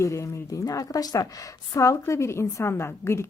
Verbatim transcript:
geri emildiğini. Arkadaşlar sağlıklı bir insanda glik